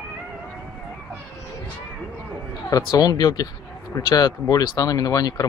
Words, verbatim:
Рацион белки включает более ста наименований кормов.